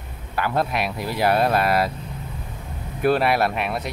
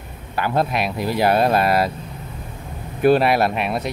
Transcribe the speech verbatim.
tạm hết hàng thì bây giờ là trưa nay là hàng nó sẽ